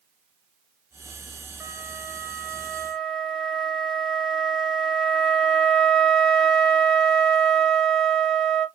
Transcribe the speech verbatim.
(no speech)